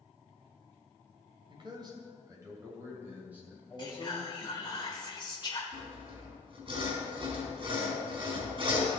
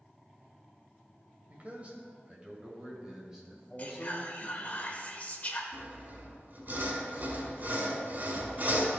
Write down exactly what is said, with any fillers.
Because I don't know where it is, and You know also your life is just